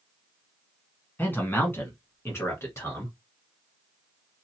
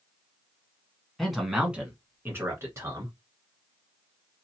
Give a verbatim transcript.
Phantom Mountain, interrupted Tom.